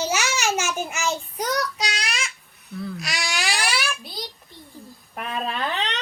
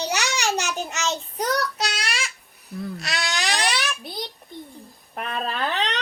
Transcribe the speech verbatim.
Kailangan natin ay suka hmm. at B P para